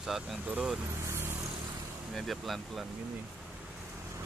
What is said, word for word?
saat yang turun. Ini dia pelan-pelan gini.